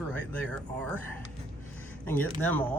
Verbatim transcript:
right there are, and get them all.